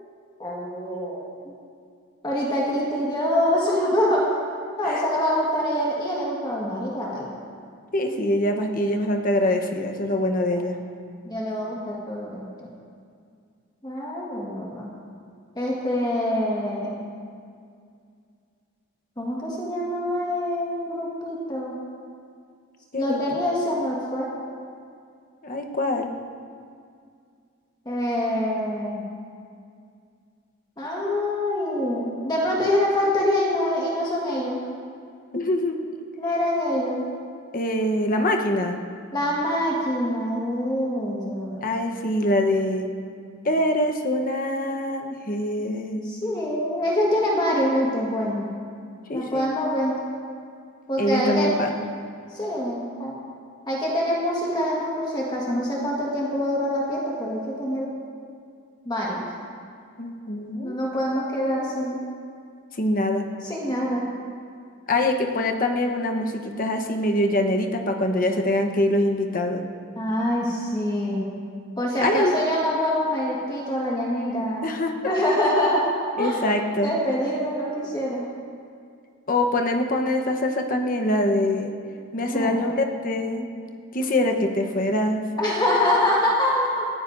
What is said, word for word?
ahorita grité yo. No, esa la va a gustar a ella y ella le gusta más, ella baila. Sí, sí, ella, y ella es bastante agradecida, eso es lo bueno de ella. Ya le va a gustar todo esto. Claro, mamá. Este... ¿Cómo que se llamaba el grupito? Lo tenía ese nombre. Ay, ¿cuál? Eh... Ay, de pronto yo me faltaría y no, y no son ellos. No eran ellos. Eh, la máquina. La máquina. Uh. Ay, sí, la de Eres un ángel. Sí, ellos tienen varios mitos buenos. Sí, sí. Podemos ver. Porque hay que, sí, hay que tener música de por si acaso. No sé cuánto tiempo va a durar la fiesta, pero hay que tener varios. Uh-huh. No podemos quedar sin, sin nada. Sin nada. Ay, hay que poner también unas musiquitas así medio llaneritas para cuando ya se tengan que ir los invitados. Ay, sí. Por si acaso yo no puedo me despido a la llanera. Exacto. O podemos poner esta salsa también, la de Me hace daño verte, quisiera que te fueras.